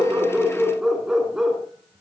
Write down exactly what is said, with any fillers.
(no speech)